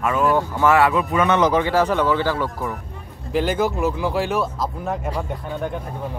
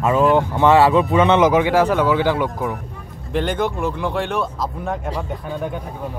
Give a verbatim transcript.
আৰু আমাৰ আগৰ পুৰণা লগৰকেইটা আছে লগৰকেইটাক লগ কৰোঁ বেলেগক লগ নকৰিলেও আপোনাক এবাৰ দেখা নেদেখা থাকিব নোৱাৰে